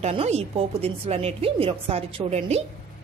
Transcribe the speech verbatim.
ఈ పోపు దినుసులు అనేటివి మీరు ఒకసారి చూడండి.